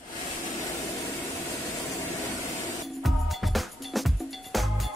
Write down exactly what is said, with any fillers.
(no speech)